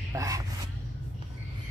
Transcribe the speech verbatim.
Bye.